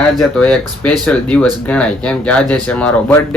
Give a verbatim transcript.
આજે તો એક સ્પેશિયલ દિવસ ગણાય, કેમ કે આજે છે મારો બર્થડે